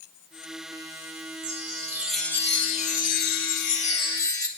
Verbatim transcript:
(no speech)